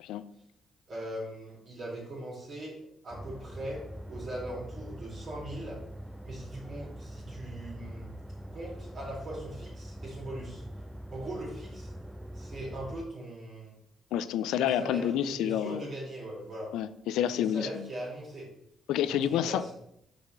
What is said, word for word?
Bien. Euh, il avait commencé à peu près aux alentours de cent mille, mais si tu, comptes, si tu comptes à la fois son fixe et son bonus. En gros, le fixe, c'est un peu ton... Ouais, c'est ton salaire, et après le bonus, c'est genre... de gagner, ouais, voilà. Ouais, les salaires, c'est le bonus. C'est le salaire qui est annoncé. Ok, tu as du moins ça.